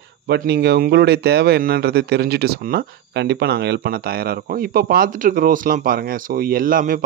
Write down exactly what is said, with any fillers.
But நீங்கள் உங்களுடைய தேவை என்னன்றதை தெரிஞ்சுட்டு சொன்னால் கண்டிப்பாக நாங்கள் ஹெல்ப் பண்ண தயாராக இருக்கோம். இப்போ பார்த்துட்டு இருக்க ரோஸ்லாம் பாருங்கள். ஸோ எல்லாமே